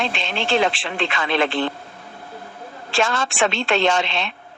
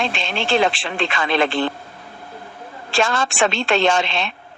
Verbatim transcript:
देने के लक्षण दिखाने लगी। क्या आप सभी तैयार हैं?